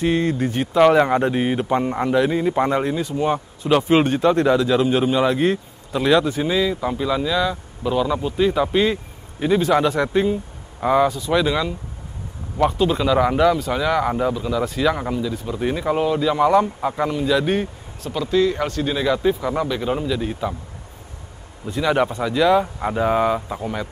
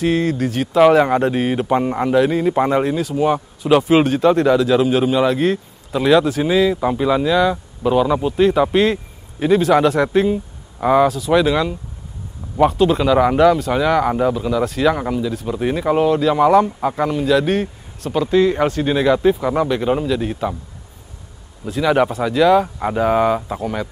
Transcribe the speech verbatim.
Digital yang ada di depan Anda ini, ini panel ini semua sudah full digital, tidak ada jarum-jarumnya lagi. Terlihat di sini tampilannya berwarna putih, tapi ini bisa Anda setting uh, sesuai dengan waktu berkendara Anda. Misalnya Anda berkendara siang akan menjadi seperti ini, kalau dia malam akan menjadi seperti L C D negatif karena backgroundnya menjadi hitam. Di sini ada apa saja, ada tachometer.